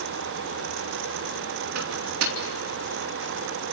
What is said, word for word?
(no speech)